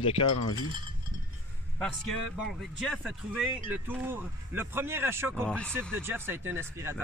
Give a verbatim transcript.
de cœur en vie? Parce que, bon, Jeff a trouvé le tour. Le premier achat compulsif oh. de Jeff, ça a été un aspirateur.